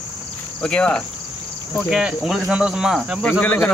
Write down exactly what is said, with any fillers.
ஓகேவா? ஓகே. உங்களுக்கு சந்தோஷமா?